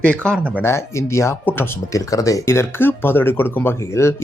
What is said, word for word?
காரணம் என இந்தியா குற்றம் சுமத்தியிருக்கிறது. இதற்கு பதிலடி கொடுக்கும் வகையில்